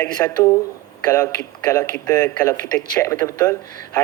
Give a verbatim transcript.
Lagi satu, kalau kita, kalau kita kalau kita check betul-betul